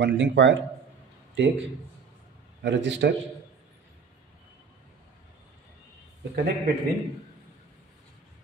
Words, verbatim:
one link wire, take a resistor, the connect between